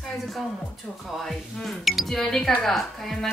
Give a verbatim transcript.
サイズ感も超可愛い。うん、こちらリカが買いま